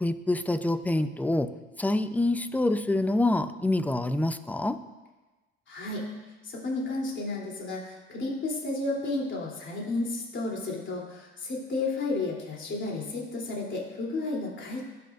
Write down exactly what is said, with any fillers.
クリップスタジオペイントを再インストールするのは意味がありますか？はい。そこに関してなんですが、クリップスタジオペイントを再インストールすると、設定ファイルやキャッシュがリセットされて不具合が回